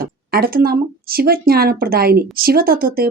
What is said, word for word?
അടുത്ത നാമം ശിവജ്ഞാനപ്രദായിനി. ശിവതത്വത്തെ